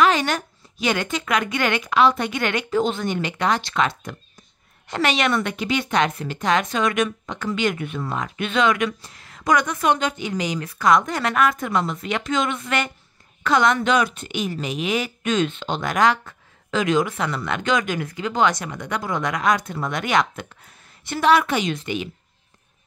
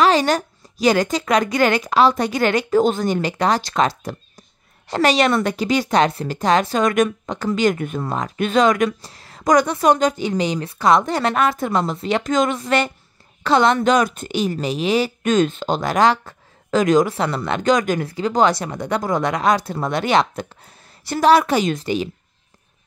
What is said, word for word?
Aynı yere tekrar girerek alta girerek bir uzun ilmek daha çıkarttım. Hemen yanındaki bir tersimi ters ördüm. Bakın bir düzüm var. Düz ördüm. Burada son dört ilmeğimiz kaldı. Hemen artırmamızı yapıyoruz ve kalan dört ilmeği düz olarak örüyoruz hanımlar. Gördüğünüz gibi bu aşamada da buralara artırmaları yaptık. Şimdi arka yüzdeyim.